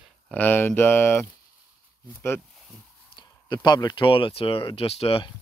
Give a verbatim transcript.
and uh, but the public toilets are just a